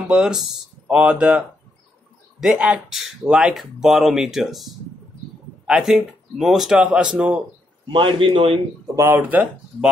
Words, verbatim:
numbers or the they act like barometers. I think most of us know might be knowing about the